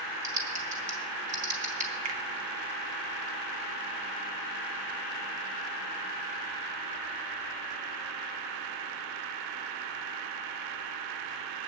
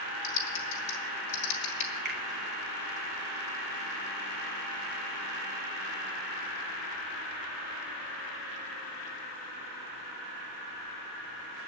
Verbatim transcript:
(no speech)